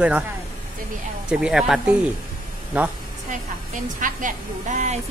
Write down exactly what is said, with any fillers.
ด้วยเนาะ เจ บี แอล เจ บี แอล Party เนาะใช่ค่ะเป็นชาร์จแบตอยู่ได้